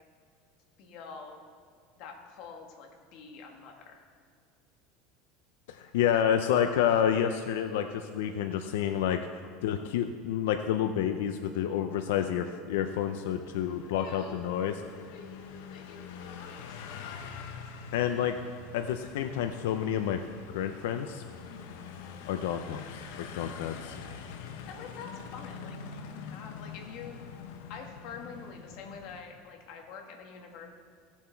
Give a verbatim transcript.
feel that pull to like be a mother. Yeah, it's like uh, yesterday, like this weekend, just seeing like the cute, like the little babies with the oversized ear earphones so to block out the noise. And like at the same time, so many of my current friends are dog moms, like dog vets. And like that's fun. Like have like if you, I firmly believe the same way that I like I work at a university.